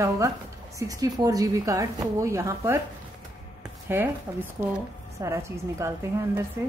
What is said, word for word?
होगा sixty four G B card, तो वो यहाँ पर है। अब इसको सारा चीज़ निकालते हैं अंदर से।